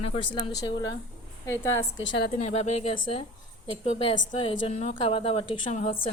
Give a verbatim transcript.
মনে করছিলাম যে সেগুলো এই তো আজকে সারাদিন এভাবেই গেছে, একটু ব্যস্ত, এই জন্য খাওয়া দাওয়া ঠিক সময় হচ্ছে